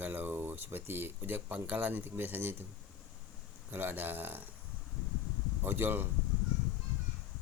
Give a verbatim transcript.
Kalau seperti ojek pangkalan itu biasanya itu, kalau ada ojol